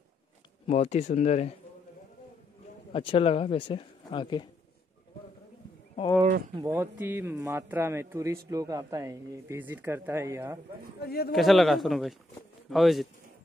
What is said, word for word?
बहुत ही सुंदर है, अच्छा लगा वैसे आके। और बहुत ही मात्रा में टूरिस्ट लोग आता है, ये विजिट करता है यहाँ। कैसा लगा सोनू भाई, हाउ इज इट?